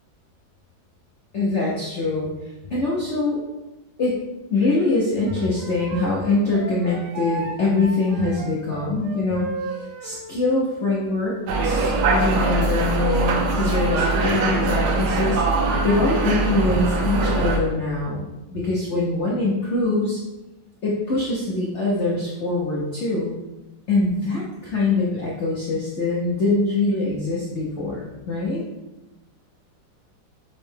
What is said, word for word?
That's true. And also, it really is interesting how interconnected everything has become. You know, skill frameworks, online learning, creativity practices, they all influence each other now. Because when one improves, it pushes the others forward too. And that kind of ecosystem didn't really exist before, right?